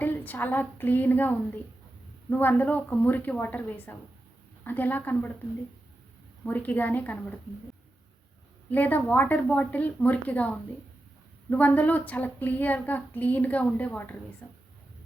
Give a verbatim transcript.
Bottle చాలా క్లీన్గా ఉంది, నువ్వు అందులో ఒక మురికి వాటర్ వేసావు, అది ఎలా కనబడుతుంది? మురికిగానే కనబడుతుంది. లేదా వాటర్ బాటిల్ మురికిగా ఉంది, నువ్వు అందులో చాలా క్లియర్గా క్లీన్గా ఉండే వాటర్ వేసావు,